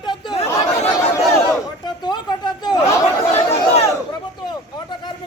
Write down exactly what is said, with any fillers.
కొట్టద్దు కొట్టద్దు కొట్టద్దు ప్రభుత్వం ఆటో కార్మికులు